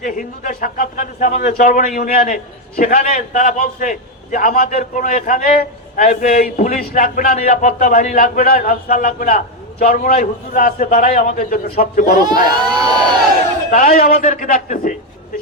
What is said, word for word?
যে হিন্দুদের সাক্ষাৎকার দিচ্ছে আমাদের চরবনি ইউনিয়নে, সেখানে তারা বলছে যে আমাদের কোনো এখানে পুলিশ লাগবে না, নিরাপত্তা বাহিনী লাগবে না, আনসার লাগবে না, চরমনাই হুজুররা আছে, তারাই আমাদের জন্য সবচেয়ে বড় ছায়া, তারাই আমাদেরকে ডাকতেছে।